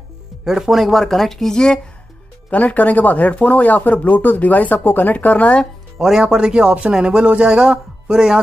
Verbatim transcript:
Headphone एक बार connect कीजिए। Connect करने के बाद हेडफोन हो या फिर ब्लूटूथ डिवाइस आपको कनेक्ट करना है और यहाँ पर देखिए ऑप्शन एनेबल हो जाएगा। फिर यहाँ